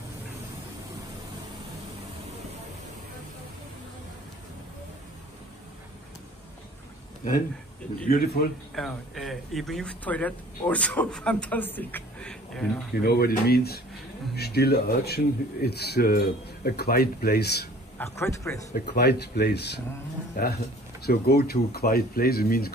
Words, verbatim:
And it's beautiful. Yeah, uh, even if toilet also fantastic. Yeah. You know what it means? Stille Archen. It's uh, a quiet place. A quiet place. A quiet place. Ah. Yeah. So go to quiet place. It means